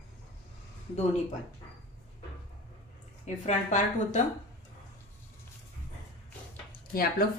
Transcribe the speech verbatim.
दोन्ही पण. हे फ्रंट पार्ट होतं. हे आपलं